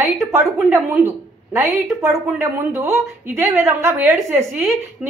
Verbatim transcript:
night పడుకుండే ముందు night పడుకుండే ముందు ఇదే విధంగా వేడి చేసి